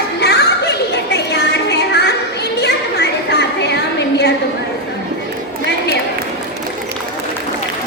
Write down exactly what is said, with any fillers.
नाम के लिए तैयार है। हम इंडिया तुम्हारे साथ है, हम इंडिया तुम्हारे साथ। धन्यवाद।